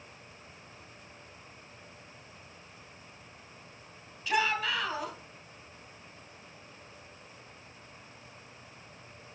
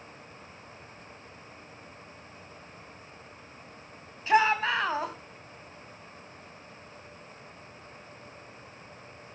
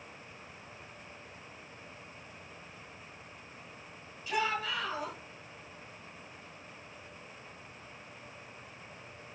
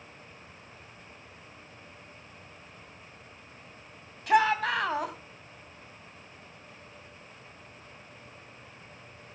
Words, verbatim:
Come on!